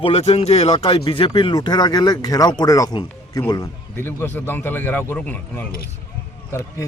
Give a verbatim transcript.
বলেছেন যে এলাকায় বিজেপির লুঠেরা গেলে ঘেরাও করে রাখুন, কি বলবেন? দিলীপ ঘোষের দাম তাহলে ঘেরাও করুক না, কুণাল ঘোষ তার